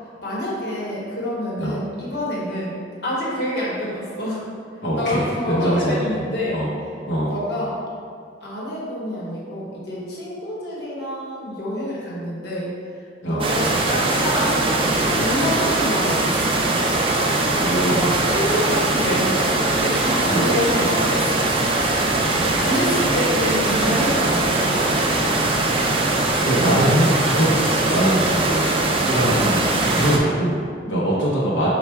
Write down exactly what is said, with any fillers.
만약에 그러면은 어. 이번에는 아직 그 얘기 안 끝났어. 어 너가 오케이. 결론을 끝까지. 내리는데 어. 어. 너가 아내분이 아니고 이제 친구들이랑 여행을 갔는데 어. 너의 짝사랑이 동성애자가 됐어. 너가 친구들한테 어. 고백을 받았어. 그랬을 때 네가 할 말 있어? 일단은 나는 그러니까 어쩌다 너 마